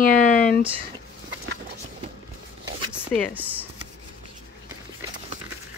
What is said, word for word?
And what's this?